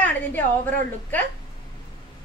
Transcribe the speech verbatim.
ഇതിന്റെ overall look.